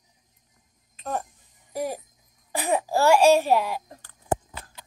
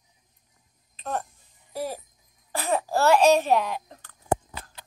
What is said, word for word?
What is that?